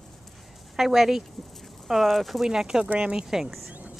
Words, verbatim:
Hi, Weddy. Uh, could we not kill Grammy? Thanks.